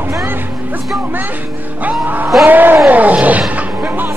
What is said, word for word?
Man, let's go, man. Oh!